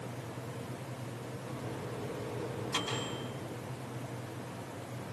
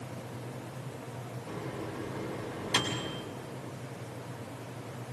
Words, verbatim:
(no speech)